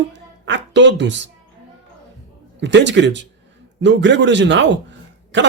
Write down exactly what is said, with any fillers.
a todos. Entende, queridos? No grego original,